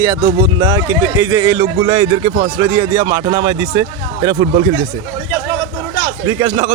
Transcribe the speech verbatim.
এত বন্যা কিন্তু এই যে এই লোকগুলা এদেরকে ফসল দিয়ে দিয়া মাঠে নামাই দিছে, এরা ফুটবল খেলতেছে। বিকাশ নগর